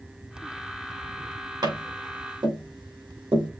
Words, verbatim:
(no speech)